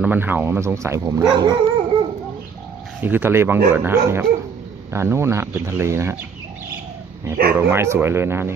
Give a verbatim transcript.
มันเห่ามันสงสัยผมนะนี่คือทะเลบางเบิดนะฮะนี่ครับด้านนู้นนะฮะเป็นทะเลนะฮะปลูกดอกไม้สวยเลยนะฮะ